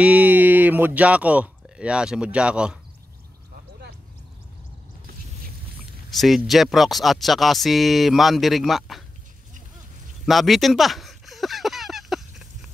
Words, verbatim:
Si Mudjako. Yeah, si Mudjako. Si Jeprox at saka si Mandirigma. Nabitin pa.